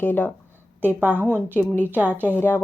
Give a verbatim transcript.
केलं. ते पाहून चिमणीच्या चेहऱ्यावर